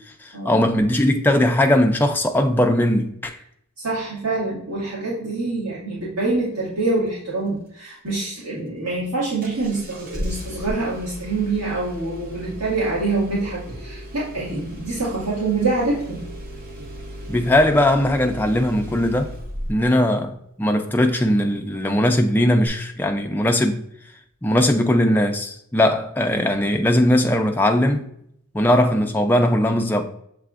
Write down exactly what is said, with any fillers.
او ما تمديش ايدك تاخدي حاجه من شخص اكبر منك. صح فعلا، والحاجات دي يعني بتبين التربية والاحترام. مش ما ينفعش ان احنا نستغ- نستصغرها او نستهين بيها او بنتريق عليها وبنضحك. لا، هي دي ثقافتهم ودي عادتهم. بيتهيألي بقى اهم حاجه نتعلمها من كل ده اننا ما نفترضش ان اللي مناسب لينا مش يعني مناسب مناسب لكل الناس. لا، آه، يعني لازم نسأل ونتعلم ونعرف ان صوابعنا كلها مش زي